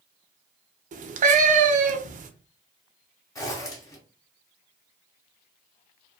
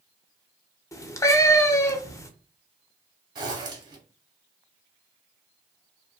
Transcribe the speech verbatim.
(no speech)